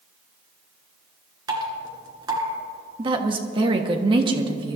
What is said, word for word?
That was very good-natured of you.